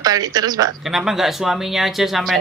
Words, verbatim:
balik terus, Pak. Kenapa nggak suaminya aja sampai